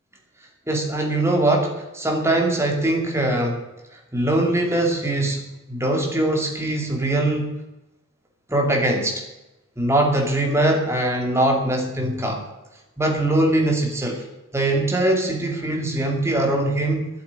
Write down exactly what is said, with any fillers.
Yes, and you know what? Sometimes I think uh, loneliness is Dostoevsky's real protagonist, not the dreamer and not Nastenka, but loneliness itself. The entire city feels empty around him,